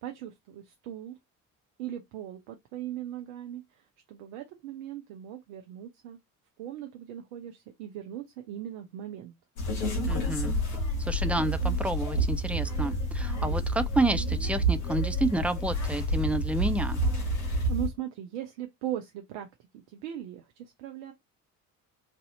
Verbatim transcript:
Почувствуй стул или пол под твоими ногами, чтобы в этот момент ты мог вернуться в комнату, где находишься, и вернуться именно в момент. Угу. Слушай, да, надо попробовать, интересно. А вот как понять, что техник, он действительно работает именно для меня? Ну смотри, если после практики тебе легче справляться,